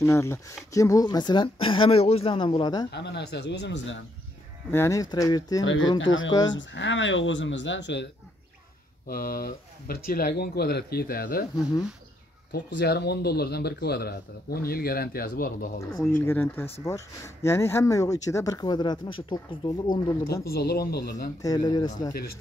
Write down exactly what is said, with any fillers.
Tushunarli. Keyin bu masalan hamma yo'q o'zlaridan bo'ladi. Hamma narsasi o'zimizdan. Ya'ni travertin, gruntovka, hamma yo'q o'zimizdan. O'sha bir chelak o'n kvadratga yetadi. to'qqiz yarim o'n dollardan bir kvadrati. o'n yil garantiyasi bor, xudo xolasa. o'n yil garantiyasi bor. Ya'ni hamma yo'q ichida bir kvadratini o'sha to'qqiz dollar o'n dollardan to'qqiz dollar o'n dollardan tayyorlab berasizlar.